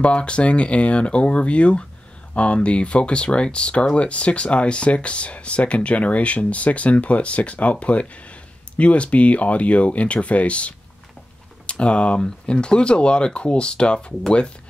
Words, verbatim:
Unboxing and overview on the Focusrite Scarlett six i six second generation six input six output U S B audio interface. Um, it includes a lot of cool stuff with